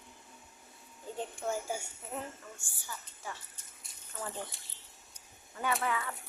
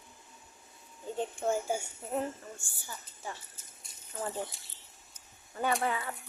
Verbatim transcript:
এই দেখতে পাইতেছেন আমার ছাদটা আমাদের মানে আমার